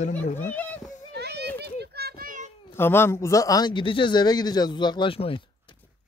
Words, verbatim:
Buradan. Tamam, uza ha, gideceğiz, eve gideceğiz, uzaklaşmayın.